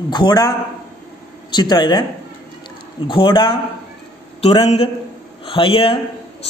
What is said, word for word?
ಘೋಡಾ ಚಿತ್ರ ಇದೆ. ಘೋಡಾ, ತುರಂಗ್, ಹಯ,